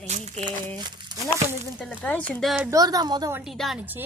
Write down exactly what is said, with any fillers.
இங்கே என்ன பண்ணுதுன்னு தெரியல கைஸ். இந்த டோர் தான் மொதல் வண்டி தான் இருந்துச்சு.